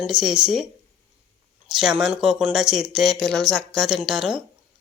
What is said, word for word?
చేసి శ్రమ అనుకోకుండా చేస్తే పిల్లలు చక్కగా తింటారు.